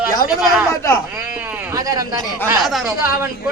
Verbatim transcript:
ஆதாரம் தானே அவன்